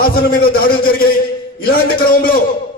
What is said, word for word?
ఆసనం మీద దాడులు జరిగాయి. ఇలాంటి క్రమంలో